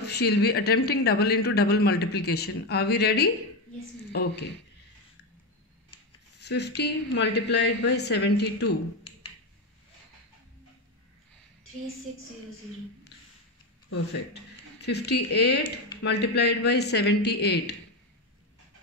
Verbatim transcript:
She'll be attempting double into double multiplication. Are we ready? Yes, ma'am. Okay. fifty multiplied by seventy-two. three six zero zero. Perfect. fifty-eight multiplied by seventy-eight.